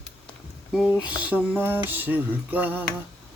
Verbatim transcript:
무슨 맛일까?